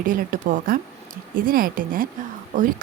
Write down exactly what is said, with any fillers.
വീഡിയോയിലോട്ട് പോകാം. ഇതിനായിട്ട് ഞാൻ ഒരു